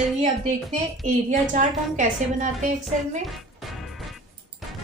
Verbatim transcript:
चलिए अब देखते हैं एरिया चार्ट हम कैसे बनाते हैं एक्सेल में।